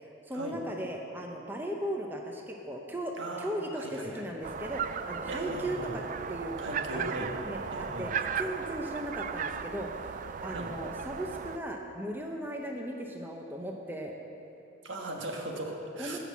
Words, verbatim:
その中はい。で、あの、バレーボールが私結構、きょう競技ああ、として好きはいはいはい。なんですけど、あの、配球とかっていう体球、競技がはい。ね、あって、全然知らなかったんですけど、あはい。の、サブスクが無料の間に見てしまおうと思ってああ、なるほど。ほん